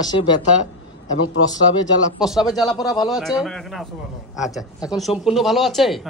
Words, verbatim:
পাশে ব্যথা এবং প্রস্রাবে জ্বালা, প্রস্রাবে জ্বালা পড়া ভালো আছে? আচ্ছা, এখন সম্পূর্ণ ভালো আছে?